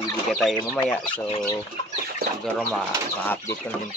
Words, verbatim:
bibigay tayo mamaya. So siguro ma-update ko na din